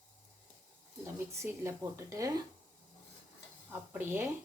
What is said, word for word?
இந்த மிக்சியில் போட்டுட்டு அப்படியே